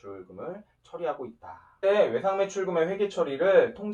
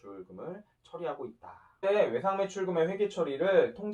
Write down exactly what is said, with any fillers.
매출금을 처리하고 있다. 외상 매출금의 회계 처리를 통장